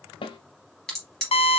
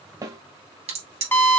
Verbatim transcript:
(no speech)